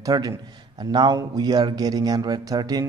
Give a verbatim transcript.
thirteen, and now we are getting Android thirteen